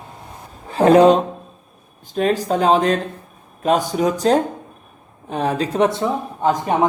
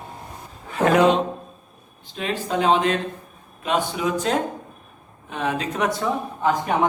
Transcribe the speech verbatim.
Hello students, তাহলে আমাদের class শুরু হচ্ছে। দেখতে পাচ্ছ আজকে আমার